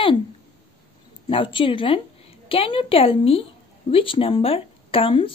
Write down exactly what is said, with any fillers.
ten. Now children, can you tell me which number comes